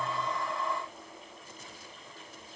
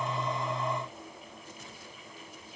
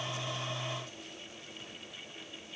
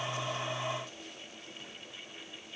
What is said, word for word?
(no speech)